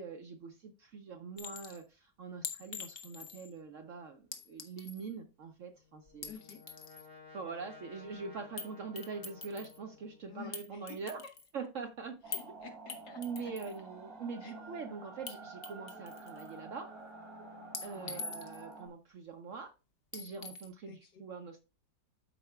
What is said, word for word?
Heu, j'ai bossé plusieurs mois, heu, en Australie dans ce qu'on appelle, heu, là-bas, heu, les mines, en fait. Enfin, c'est OK. enfin, voilà, c'est je je vais pas te raconter en détail parce que là, je pense que je te parlerai pendant une heure. Mais hem, mais du coup, ouais, donc en fait, j'ai j'ai commencé à travailler là-bas, Ouais. heu, pendant plusieurs mois. J'ai rencontré du OK. coup un Aus